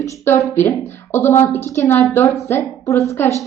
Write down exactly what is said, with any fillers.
üç, dört birim. O zaman iki kenar dört ise burası kaçtır?